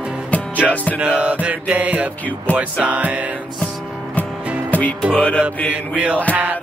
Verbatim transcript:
Just another day of cute boy science. We put a pinwheel hat